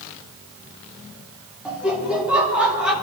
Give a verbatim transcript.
(no speech)